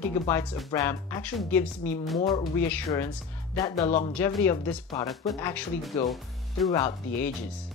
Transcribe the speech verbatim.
gigabytes of RAM actually gives me more reassurance that the longevity of this product will actually go throughout the ages.